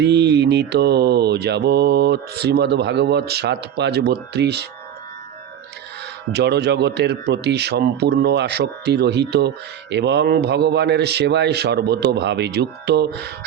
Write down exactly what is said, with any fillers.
শ্রীনীত যাবৎ শ্রীমদ্ভাগবত সাত পাঁচ বত্রিশ। জড়জগতের প্রতি সম্পূর্ণ আসক্তি রহিত এবং ভগবানের সেবায় সর্বতোভাবে যুক্ত